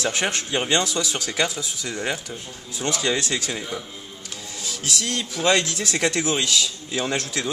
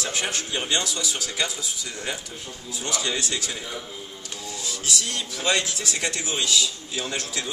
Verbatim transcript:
sa recherche, il revient soit sur ses cartes, soit sur ses alertes, selon ce qu'il avait sélectionné, quoi. Ici, il pourra éditer ses catégories et en ajouter d'autres.